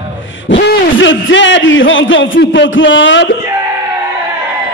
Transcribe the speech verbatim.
Who's your daddy, Hong Kong Football Club? Yeah!